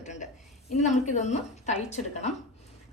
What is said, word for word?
ഇനി നമുക്കിതൊന്ന് തയ്ച്ചെടുക്കണം.